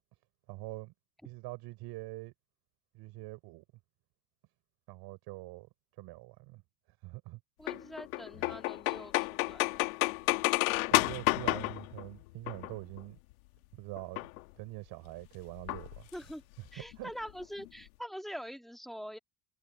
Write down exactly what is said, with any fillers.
然后一直到 G T A G T A 五，然后就就没有玩了。我一直在等它的六出来。六出来，可能你可能都已经不知道，等你的小孩可以玩到六吧。但他不是他不是有一直说